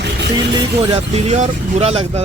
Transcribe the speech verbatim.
तीन लीक हो जाती थी और बुरा लगता था।